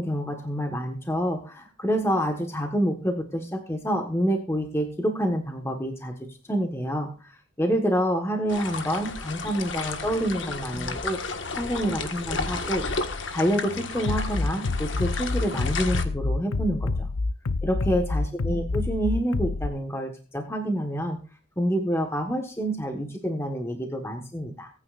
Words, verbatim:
경우가 정말 많죠. 그래서 아주 작은 목표부터 시작해서 눈에 보이게 기록하는 방법이 자주 추천이 돼요. 예를 들어 하루에 한 번 감사 문장을 떠올리는 것만으로도 성공이라고 생각을 하고 달력에 체크를 하거나 노트에 표시를 남기는 식으로 해보는 거죠. 이렇게 자신이 꾸준히 해내고 있다는 걸 직접 확인하면 동기부여가 훨씬 잘 유지된다는 얘기도 많습니다.